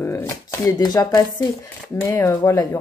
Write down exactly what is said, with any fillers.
euh, qui est déjà passé, mais euh, voilà, il y aura